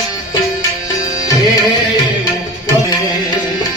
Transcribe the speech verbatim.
(no speech)